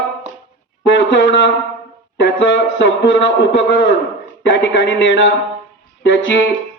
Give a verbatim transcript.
पोहोचवणं, त्याचं संपूर्ण उपकरण त्या ठिकाणी नेणं, त्याची